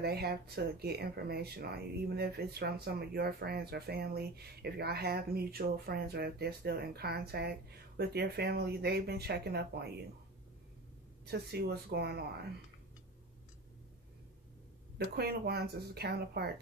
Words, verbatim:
They have to get information on you, even if it's from some of your friends or family. If y'all have mutual friends or if they're still in contact with your family, they've been checking up on you to see what's going on. The Queen of Wands is a counterpart